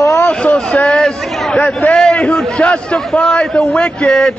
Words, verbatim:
Also says that they who justify the wicked